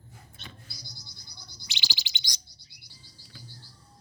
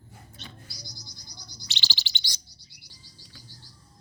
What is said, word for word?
(no speech)